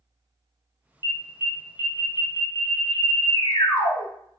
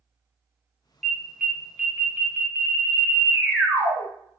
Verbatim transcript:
(no speech)